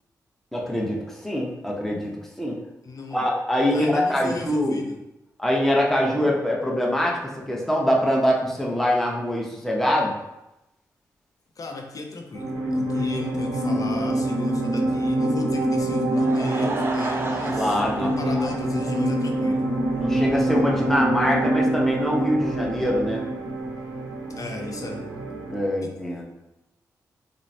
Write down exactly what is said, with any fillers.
Acredito que sim, acredito que sim. Não, aí em Aracaju, aí em Aracaju é, é problemática essa questão? Dá para andar com o celular na rua e sossegado? Cara, aqui é tranquilo. Aqui eu não tenho o que falar, a segurança daqui, não vou dizer que tem sido momento, mas claro, não. Comparado a outras regiões é tranquilo. Não chega a ser uma Dinamarca, mas também não é um Rio de Janeiro, né? É, isso aí. É, entendo.